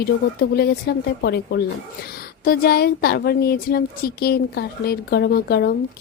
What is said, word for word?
Video করতে ভুলে গেছিলাম, তাই পরে করলাম। তো যাই হোক, তারপর নিয়েছিলাম চিকেন কাটলেট গরমা গরম,